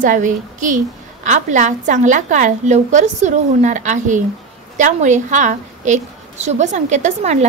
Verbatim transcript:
जावे की आपला चांगला काळ लवकर सुरू होणार आहे, त्यामुळे हा एक शुभ संकेतच मानला